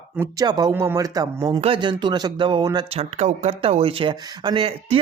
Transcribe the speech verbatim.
ઊંચા ભાવમાં મળતા મોંઘા જંતુનાશક દવાઓના છંટકાવ કરતા હોય છે અને તે